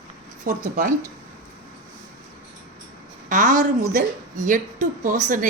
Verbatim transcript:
fourth point, ஆறு முதல் எட்டு பர்சன்டேஜ்